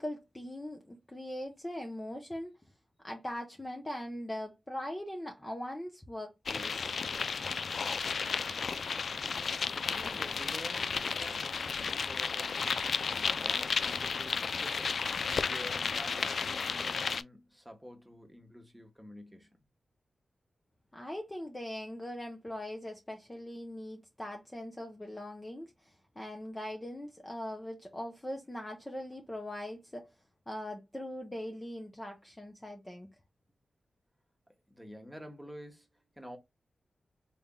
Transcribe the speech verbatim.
magical team creates a emotion, attachment, and uh, pride in one's workplace. Yes, the belonging is an essential for all organizations where diversity can support through inclusive communication. I think the younger employees especially needs that sense of belongings and guidance, uh, which office naturally provides uh, through daily interactions. I think. The younger employees can